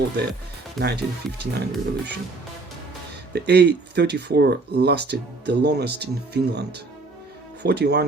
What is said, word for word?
the nineteen fifty-nine revolution. The A thirty-four lasted the longest in Finland, forty-one